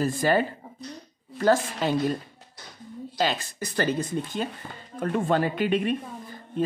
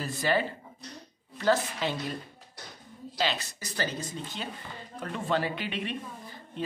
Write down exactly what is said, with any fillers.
z plus angle x, इस तरीके से लिखिए, equal to one eighty degree. ये